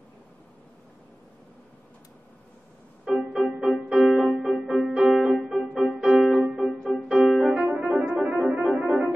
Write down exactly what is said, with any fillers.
(no speech)